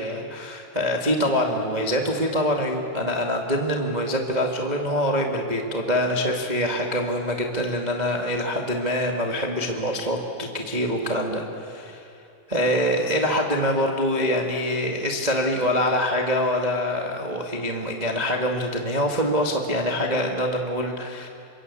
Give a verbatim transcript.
آآ في طبعًا مميزات وفي طبعًا عيوب، أنا أنا ضمن المميزات بتاعة شغلي إن هو قريب من البيت، وده أنا شايف فيه حاجة مهمة جدًا، لإن أنا إلى حدٍ ما ما باحبش المواصلات كتير والكلام ده. آآ إلى حدٍ ما برضه يعني الsalary ولا أعلى حاجة ولا و يم يعني حاجة متدنية، هو في الوسط يعني حاجة نقدر نقول